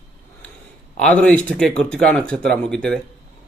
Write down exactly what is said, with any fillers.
ಆದರೂ ಇಷ್ಟಕ್ಕೆ ಕೃತಿಕಾ ನಕ್ಷತ್ರ ಮುಗಿತಿದೆ.